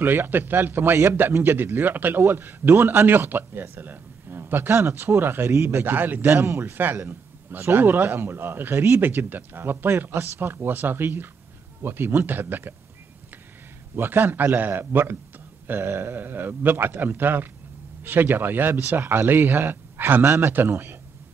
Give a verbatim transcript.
يعطي الثالث ثم يبدأ من جديد ليعطي الأول دون أن يخطئ. يا سلام. فكانت صورة غريبة جدا. للتأمل فعلا. صورة للتأمل. آه. غريبة جدا. آه. والطير أصفر وصغير وفي منتهى الذكاء، وكان على بعد آه بضعة أمتار شجرة يابسة عليها حمامة نوح